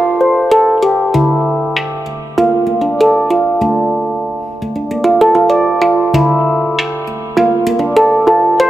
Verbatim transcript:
(no speech)